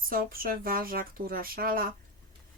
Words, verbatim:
co przeważa, która szala.